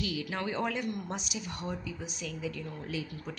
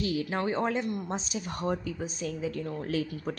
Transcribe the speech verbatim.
See it. Now we all have must have heard people saying that, you know, latent potential